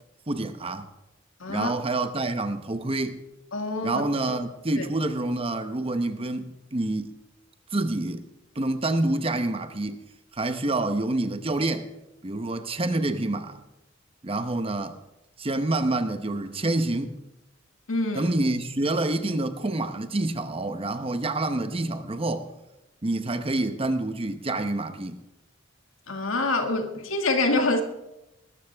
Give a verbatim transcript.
护甲，然后还要戴上头盔。然后哦，呢，最初对，的时候呢，如果你不用你自己不能单独驾驭马匹，还需要有你的教练，比如说牵着这匹马，然后呢，先慢慢的就是牵行。等嗯，你学了一定的控马的技巧，然后压浪的技巧之后，你才可以单独去驾驭马匹。啊，我听起来感觉好